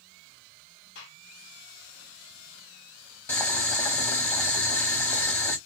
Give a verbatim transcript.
(no speech)